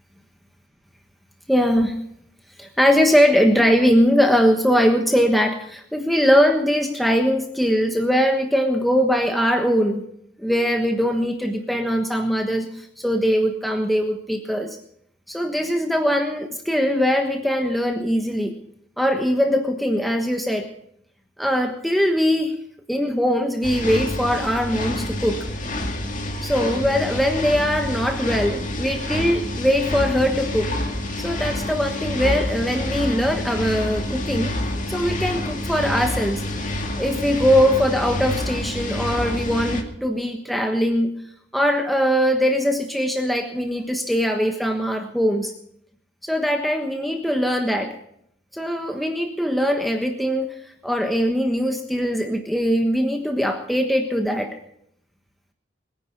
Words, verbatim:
Yeah. As you said, driving, uh, so I would say that if we learn these driving skills where we can go by our own, where we don't need to depend on some others, so they would come, they would pick us. So, this is the one skill where we can learn easily, or even the cooking, as you said. Uh, till we in homes, we wait for our moms to cook. So when, when they are not well, we till wait for her to cook. So that's the one thing where uh, when we learn our cooking, so we can cook for ourselves. If we go for the out of station or we want to be traveling or uh, there is a situation like we need to stay away from our homes. So that time we need to learn that. So we need to learn everything or any new skills. We, uh, we need to be updated to that.